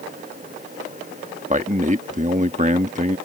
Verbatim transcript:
Fighting Nate, the only grand thing